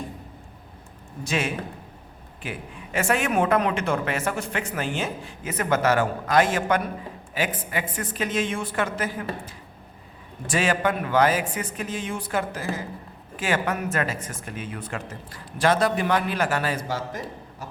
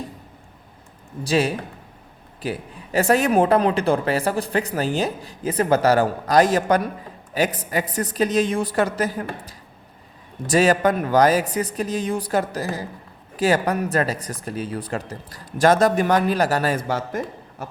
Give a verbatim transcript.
जे के। ऐसा ये मोटा मोटी तौर पे, ऐसा कुछ फिक्स नहीं है, ये सिर्फ बता रहा हूँ। आई अपन एक्स एक्सिस के लिए यूज़ करते हैं, जे अपन वाई एक्सिस के लिए यूज़ करते हैं, के अपन जेड एक्सिस के लिए यूज़ करते हैं। ज़्यादा दिमाग नहीं लगाना है इस बात पे।